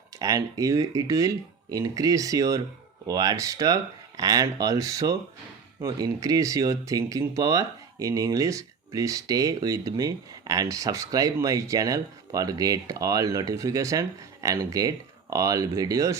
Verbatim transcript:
and it will increase your word stock and also increase your thinking power in English. Please stay with me and subscribe my channel for get all notification and get all videos